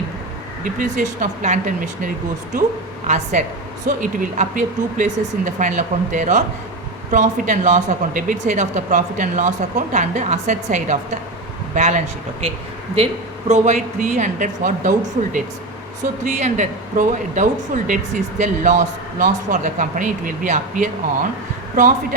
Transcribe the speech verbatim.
depreciation of plant and machinery goes to asset. So it will appear two places in the final account. There are profit and loss account, debit side of the profit and loss account and the asset side of the balance sheet. Okay, then provide three hundred for doubtful debts. So three hundred provide doubtful debts is the loss loss for the company. It will be appear on profit